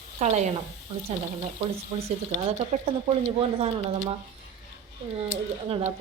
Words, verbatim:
കളയണം. പൊളിച്ചുണ്ടാക്കണ്ട പൊളിച്ച് പൊളിച്ചെടുക്കണം. അതൊക്കെ പെട്ടെന്ന് പൊളിഞ്ഞ് പോകുന്ന സാധനമാണ് നമ്മൾ കണ്ട